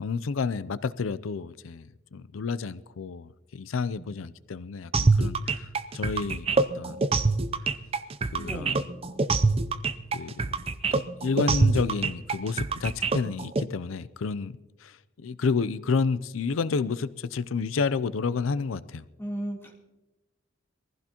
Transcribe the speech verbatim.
어느 순간에 맞닥뜨려도 이제 좀 놀라지 않고 이렇게 이상하게 보지 않기 때문에 약간 그런 저희 어떤 그런 그 일관적인 그 모습 자체는 있기 때문에 그런 이 그리고 이 그런 일관적인 모습 자체를 좀 유지하려고 노력은 하는 것 같아요. 음.